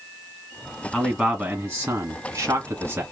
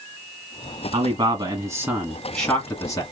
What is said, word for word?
Ali Baba and his son, shocked at this